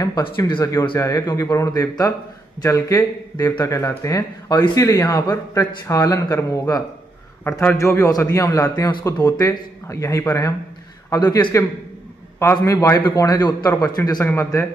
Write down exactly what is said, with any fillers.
हम पश्चिम दिशा की ओर से आएगा, क्योंकि वरुण देवता जल के देवता कहलाते हैं और इसीलिए यहाँ पर प्रक्षालन कर्म होगा, अर्थात जो भी औषधियाँ हम लाते हैं उसको धोते यहीं पर है हम। अब देखिए इसके पास में वायव्य कोण है जो उत्तर और पश्चिम दिशा के मध्य है।